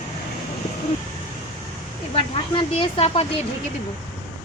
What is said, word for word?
এবার ঢাকনা দিয়ে চাপা দিয়ে ঢেকে দিব।